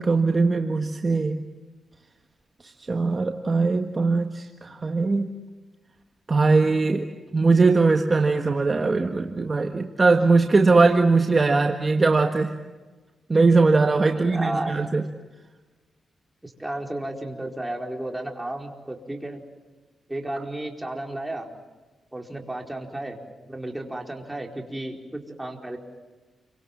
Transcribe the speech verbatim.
कमरे में घुसे, चार आए पांच खाए। भाई मुझे तो इसका नहीं समझ आया बिल्कुल भी भाई, इतना मुश्किल सवाल क्यों पूछ लिया यार, ये क्या बात है। नहीं समझ आ रहा भाई, तू ही दे इसका आ, आंसर। इसका आंसर भाई सिंपल सा है भाई, को होता है ना आम, तो ठीक है। एक आदमी चार आम लाया और उसने पांच आम खाए, मतलब मिलकर पांच आम खाए, क्योंकि कुछ आम पहले